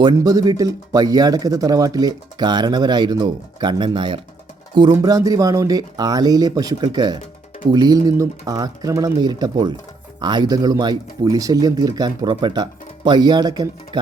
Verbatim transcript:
ഒൻപത് വീട്ടിൽ പയ്യാടക്കത്ത് തറവാട്ടിലെ കാരണവരായിരുന്നു കണ്ണൻ നായർ. കുറുമ്പ്രാന്തിരി വാണോന്റെ ആലയിലെ പശുക്കൾക്ക് പുലിയിൽ നിന്നും ആക്രമണം നേരിട്ടപ്പോൾ ആയുധങ്ങളുമായി പുലിശല്യം തീർക്കാൻ പുറപ്പെട്ട പയ്യാടക്കൻ